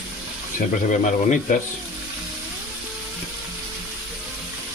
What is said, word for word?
siempre se ven más bonitas.